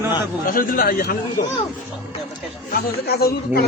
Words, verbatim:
কাঁচা দিলে হাঙ্গি তো কাঁচা কাঁচা